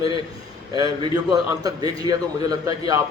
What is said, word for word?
मेरे वीडियो को अंत तक देख लिया तो मुझे लगता है कि आप